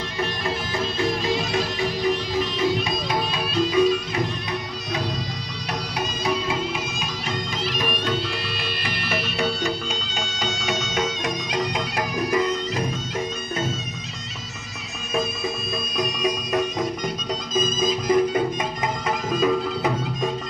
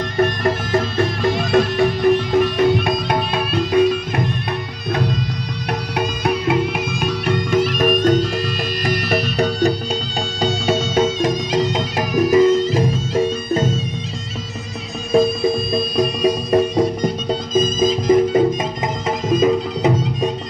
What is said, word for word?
(no speech)